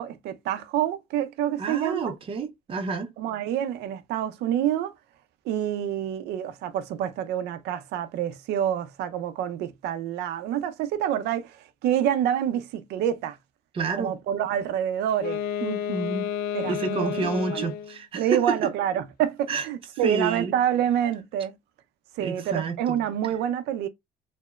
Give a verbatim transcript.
este Tahoe, que creo que se Ah, llama, ok. Ajá. como ahí en, en Estados Unidos. Y, y, o sea, por supuesto que una casa preciosa, como con vista al lago. No te- sé si te acordáis que ella andaba en bicicleta, Claro. como por los alrededores. Ujú. Y Era se confió muy mucho. bonito. Sí, bueno, claro. Sí, Sí, lamentablemente. Sí, pero es exacto. una muy buena película.